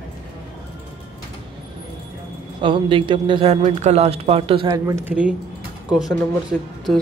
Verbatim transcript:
अब हम देखते हैं अपने असाइनमेंट का last part, assignment three question number six